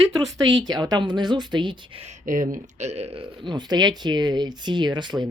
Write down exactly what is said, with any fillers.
Цитрус стоїть, а там внизу стоїть, ну, стоять ці рослини.